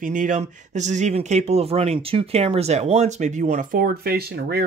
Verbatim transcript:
if you need them. This is even capable of running two cameras at once. Maybe you want a forward-facing, a rear